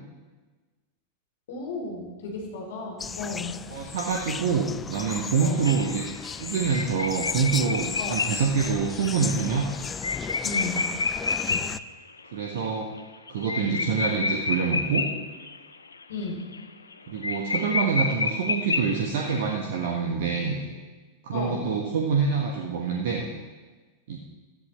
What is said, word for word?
오, 되게 싸다. 어. 어, 사가지고 나는 봉투로 이제 씻으면서 봉투로 한 다섯 개도 수분이구나. 음. 그래서 그것도 이제 저녁에 이제 돌려 먹고. 음. 그리고 차돌박이 같은 거 소고기도 요새 싸게 많이 잘 나오는데 그런 어. 것도 소분해놔가지고 먹는데 이